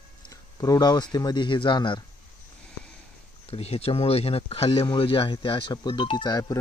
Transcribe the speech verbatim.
प्रौढावस्थेमध्ये हे जाणार. तर ह्याच्यामुळे ह्यानं खाल्ल्यामुळे जे आहे ते अशा पद्धतीचं ॲपरंट